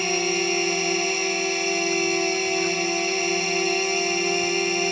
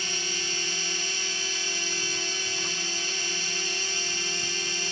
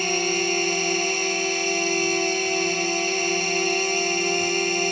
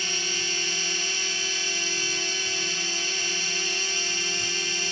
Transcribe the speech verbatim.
(no speech)